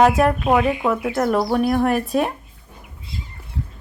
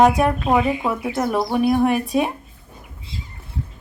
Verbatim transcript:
ভাজার পরে কতটা লোভনীয় হয়েছে।